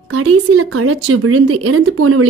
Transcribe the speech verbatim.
கடைசியில களைச்சு விழுந்து இறந்து போனவளை